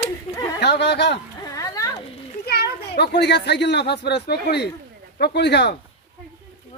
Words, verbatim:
খাও খাও খাও পকড়ি খা সাইকেল না ফাস্ট ফরাস পকড়ি পকড়ি খাও